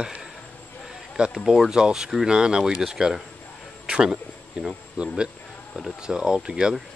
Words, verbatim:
Got the boards all screwed on. Now we just gotta trim it, you know, a little bit, but it's uh, all together.